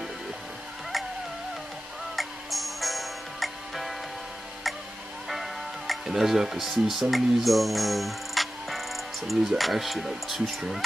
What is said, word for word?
And as y'all can see, some of these um some of these are actually like two strings.